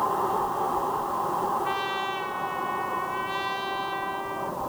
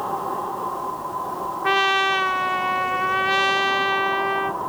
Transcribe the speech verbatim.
(no speech)